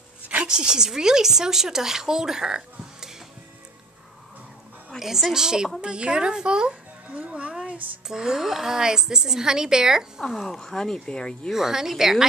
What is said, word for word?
Actually, she's really social to hold her. Oh, Isn't she oh beautiful? Blue eyes. Blue eyes. This is Honey Bear. Oh, Honey Bear, you are Honey Bear.